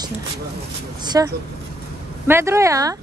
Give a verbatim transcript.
Все. Медро я?